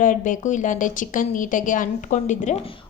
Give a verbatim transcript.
ಇಡಬೇಕು, ಇಲ್ಲಾಂದರೆ ಚಿಕನ್ ನೀಟಾಗಿ ಅಂಟ್ಕೊಂಡಿದ್ರೆ